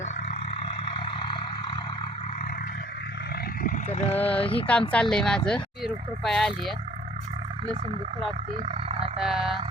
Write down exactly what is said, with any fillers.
तर ही काम चाललंय माझं. पेरू कृपया आली आहे, लसूण बी खुळापती आता.